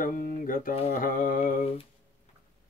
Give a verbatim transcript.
गताः